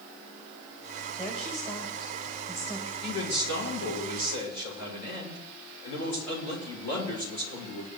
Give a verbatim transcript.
There she stopped and stopped. Even Stoneball, it is said, shall have an end, and the most unlucky blunders must come to a